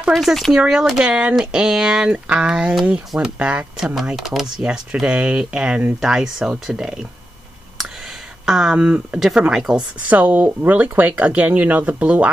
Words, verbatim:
It's Muriel again, and I went back to Michael's yesterday and Daiso today. Um, different Michaels. So really quick, again, you know the blue